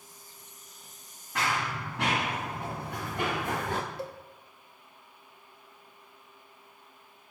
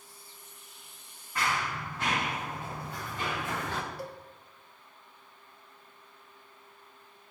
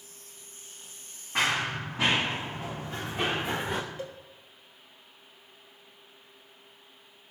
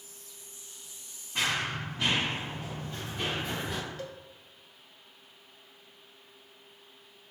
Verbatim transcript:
(no speech)